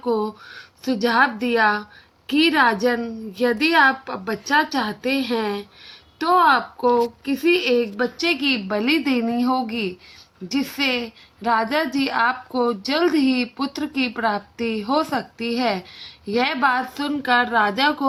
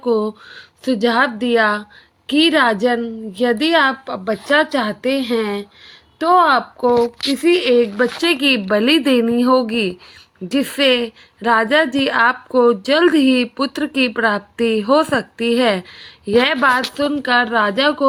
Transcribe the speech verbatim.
को सुझाव दिया कि राजन, यदि आप बच्चा चाहते हैं तो आपको किसी एक बच्चे की बलि देनी होगी, जिससे राजा जी आपको जल्द ही पुत्र की प्राप्ति हो सकती है। यह बात सुनकर राजा को